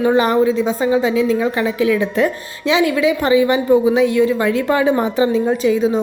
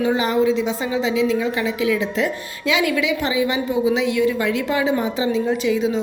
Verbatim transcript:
എന്നുള്ള ആ ഒരു ദിവസങ്ങൾ തന്നെ നിങ്ങൾ കണക്കിലെടുത്ത് ഞാൻ ഇവിടെ പറയുവാൻ പോകുന്ന ഈ ഒരു വഴിപാട് മാത്രം നിങ്ങൾ ചെയ്തു